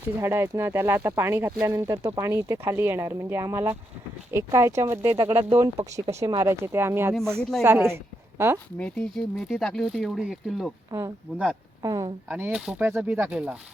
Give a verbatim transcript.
जी झाडं आहेत ना त्याला आता पाणी घातल्यानंतर तो पाणी इथे खाली येणार, म्हणजे आम्हाला एका ह्याच्यामध्ये दगडात दोन पक्षी कसे मारायचे ते आम्ही आज बघितलं. मेथीची मेथी टाकली होती एवढी एक किलो बुंदात आणि एक खोप्याचं बी टाकलेला